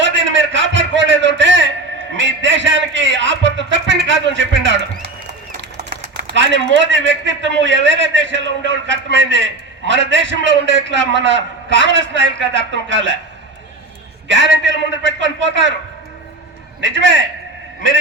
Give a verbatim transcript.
మోదీని మీరు కాపాడుకోలేదు అంటే మీ దేశానికి ఆపత్తు తప్పింది కాదు అని చెప్పిండాడు. కానీ మోదీ వ్యక్తిత్వము వేరే దేశాల్లో ఉండేవాళ్ళకి అర్థమైంది, మన దేశంలో ఉండేట్లా మన కాంగ్రెస్ నాయకులకు అది అర్థం కాలే. గ్యారంటీలు ముందు పెట్టుకొని పోతారు. నిజమే,